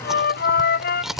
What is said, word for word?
(no speech)